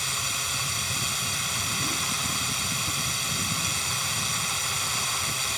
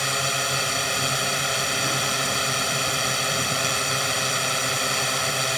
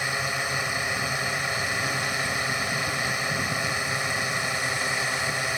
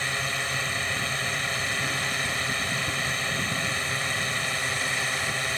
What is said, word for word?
(no speech)